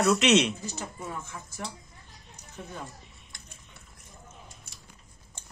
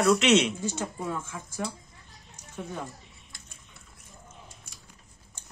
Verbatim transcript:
রুটি ডিস্টার্ব করো না, খাচ্ছ খেতে দাও।